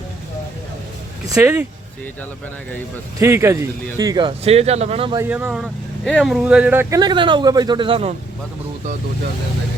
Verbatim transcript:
ਸੇ ਜੀ ਸੇ ਚੱਲ ਪੈਣਾ ਹੈਗਾ ਜੀ ਬਸ। ਠੀਕ ਹੈ ਜੀ ਠੀਕ ਆ, ਸੇ ਚੱਲ ਪੈਣਾ ਬਾਈ ਹੈ ਨਾ। ਹੁਣ ਇਹ ਅਮਰੂਦ ਹੈ ਜਿਹੜਾ ਕਿੰਨੇ ਕੁ ਦਿਨ ਆਊਗਾ ਬਾਈ ਤੁਹਾਡੇ ਹਿਸਾਬ ਨਾਲ? ਬਸ ਅਮਰੂਦ ਤਾਂ ਦੋ ਚਾਰ ਦਿਨ